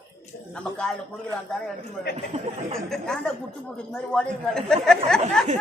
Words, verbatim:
நம்ம காயில குடிக்கலாம் தானே எடுத்து போய் நான் தான் குட்டி போட்டு மாதிரி ஓடி